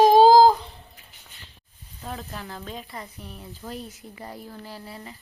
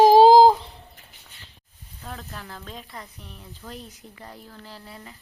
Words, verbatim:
તડકાના બેઠા છે અહીંયા જોઈ સી ગાયું ને એને